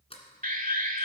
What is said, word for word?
(no speech)